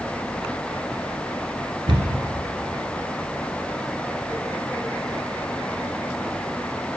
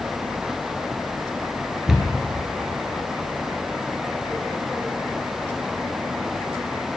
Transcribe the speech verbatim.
(no speech)